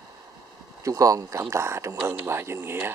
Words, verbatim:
Chúng con cảm tạ trong ơn và danh nghĩa